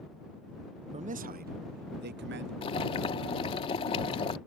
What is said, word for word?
From this height, they command